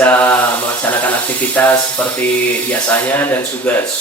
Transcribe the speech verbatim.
bisa melaksanakan aktivitas seperti biasanya dan juga